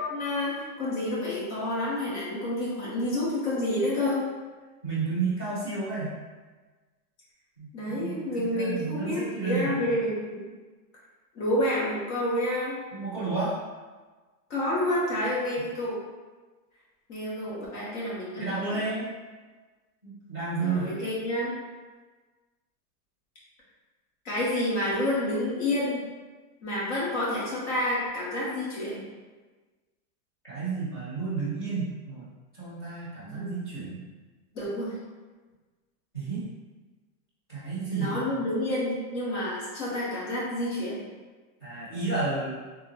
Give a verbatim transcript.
Na, con gì lúc ấy to lắm hay là con vi khuẩn virus hay con gì nữa cơ? Mình cứ nghĩ cao siêu ấy. Đấy, Thực mình ra mình thì không nó biết rất gì đơn nhá, giản. bây giờ mình đố mẹo một câu nhá. Một câu đố á? Có luôn, trời ơi, nghe cái câu nghe cái câu của bạn cái là mình đã Thế đọc luôn rồi. đi. Đang vui. Rồi, ok nhá. Cái gì mà luôn đứng yên mà vẫn có thể cho ta cảm giác di chuyển? Cái gì mà luôn đứng yên mà cho ta cảm giác di Ừm, chuyển? đúng rồi. Ý, cái gì? Nó luôn đứng yên nhưng mà cho ta cảm giác di chuyển. À, ý là